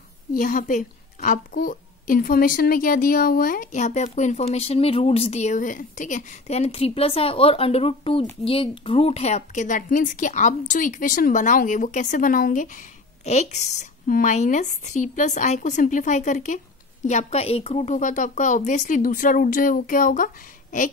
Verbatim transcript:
यहाँ पे आपको इन्फॉर्मेशन में क्या दिया हुआ है, यहाँ पे आपको इन्फॉर्मेशन में रूट्स दिए हुए हैं, ठीक है। तो यानी थ्री प्लस है और अंडर रूट टू ये रूट है आपके। दैट मीन्स कि आप जो इक्वेशन बनाओगे वो कैसे बनाओगे, एक्स माइनस थ्री प्लस आई को सिंप्लीफाई करके। ये आपका एक रूट होगा तो आपका ऑब्वियसली दूसरा रूट जो है वो क्या होगा, x